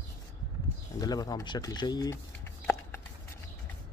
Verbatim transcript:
هنقلبها طبعا بشكل جيد.